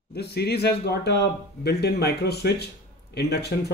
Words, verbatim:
This series has got a built-in micro switch, induction from